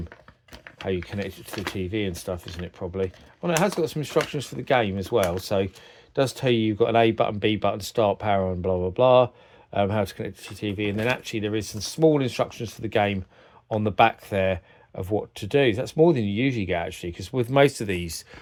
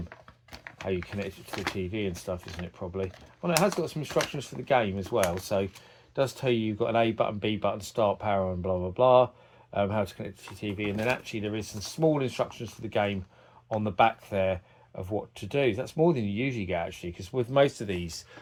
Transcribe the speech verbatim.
how you connect it to the T V and stuff, isn't it, probably? Well, it has got some instructions for the game as well, so it does tell you you've got an A button, B button, start, power on, blah, blah, blah, um, how to connect it to your T V, and then actually there is some small instructions for the game on the back there of what to do. That's more than you usually get, actually, because with most of these,